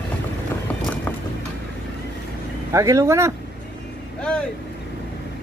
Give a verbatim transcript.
आगे लोगे ना।